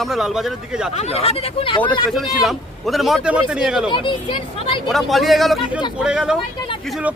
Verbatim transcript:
আমরা লালবাজারের দিকে যাচ্ছিলাম, ওদের পেছনে ছিলাম, ওদের মারতে মারতে নিয়ে গেল, ওরা পালিয়ে গেল, কিছু পড়ে গেল, কিছু লোক